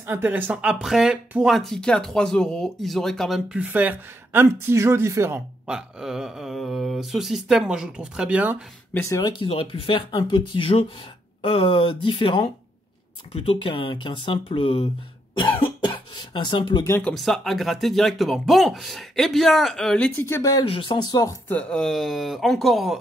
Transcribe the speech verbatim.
intéressant. Après, pour un ticket à trois euros, ils auraient quand même pu faire un petit jeu différent. Voilà. Euh, euh, ce système, moi, je le trouve très bien, mais c'est vrai qu'ils auraient pu faire un petit jeu euh, différent plutôt qu'un qu'un simple... un simple gain comme ça à gratter directement. Bon, eh bien, euh, les tickets belges s'en sortent euh, encore